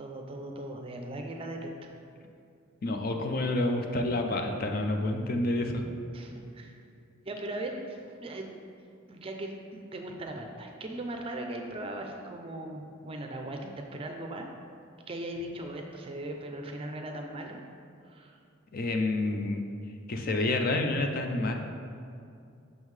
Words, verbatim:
todo, todo, todo. De verdad que la detesto. No, o cómo no le gusta la palta, no, no puedo entender eso. Ya, pero a ver, eh, ya que te gusta la palta, ¿qué es lo más raro que hay probado así como, bueno, la guatita, pero algo más? Que hayáis dicho, esto se ve, pero al final no era tan malo. Em, que se veía raro y no era tan malo.